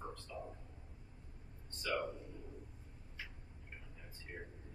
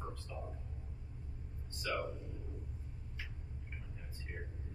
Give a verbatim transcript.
curb stop. So